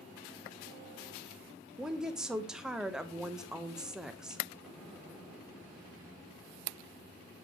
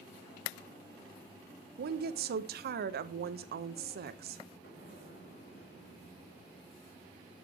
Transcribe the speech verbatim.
One gets so tired of one's own sex.